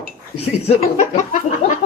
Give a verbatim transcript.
Isa-isa